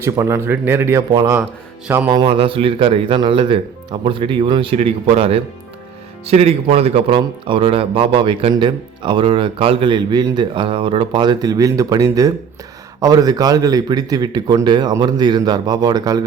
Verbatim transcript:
முயற்சி பண்ணலான்னு சொல்லிட்டு நேரடியாக போகலாம், ஷாமாவும் அதான் சொல்லியிருக்காரு, இதான் நல்லது அப்படின்னு சொல்லிட்டு இவரும் ஷிரடிக்கு போகிறாரு. ஷிரடிக்கு போனதுக்கப்புறம் அவரோட பாபாவை கண்டு அவரோட கால்களில் வீழ்ந்து அவரோட பாதத்தில் வீழ்ந்து பணிந்து அவரது கால்களை பிடித்து விட்டு கொண்டு அமர்ந்து இருந்தார். பாபாவோட கால்கள்